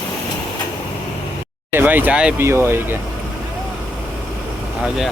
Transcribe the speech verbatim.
ભાઈ ચાય પીવો હોય કે આજે